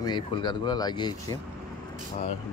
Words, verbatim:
আমি এই ফুল গাছগুলো লাগিয়েছি আর